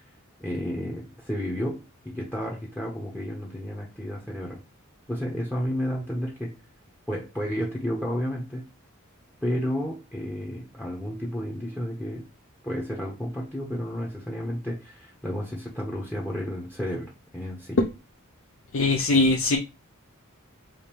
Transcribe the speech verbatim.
eh, se vivió y que estaba registrado como que ellos no tenían actividad cerebral. Entonces eso a mí me da a entender que pues, puede que yo esté equivocado obviamente, pero eh, algún tipo de indicio de que puede ser algo compartido, pero no necesariamente la conciencia está producida por el cerebro en sí. Y si, si